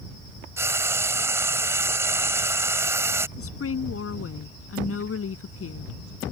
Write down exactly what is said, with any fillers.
The spring wore away and no relief appeared.